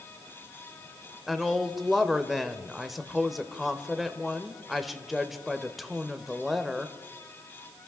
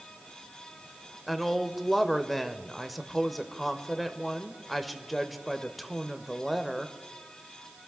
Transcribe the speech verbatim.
An old lover, then, I suppose a confident one, I should judge by the tone of the letter."